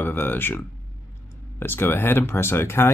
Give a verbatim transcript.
version. Let's go ahead and press OK.